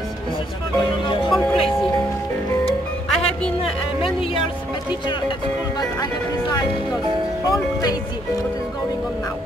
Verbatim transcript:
It's for me from crazy. I have been uh, many years a teacher at school, but I have resigned because all crazy what is going on now.